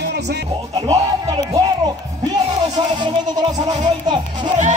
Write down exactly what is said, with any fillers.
Bótalo, bótalo, fuego. Viene Rosales, tremendo trazo a la vuelta.